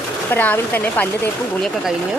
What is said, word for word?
അപ്പോൾ രാവിലെ തന്നെ പല്ല് തേപ്പും കുളിയൊക്കെ കഴിഞ്ഞു.